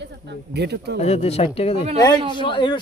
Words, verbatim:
গেটের তো আচ্ছা ষাট টাকা দেয়।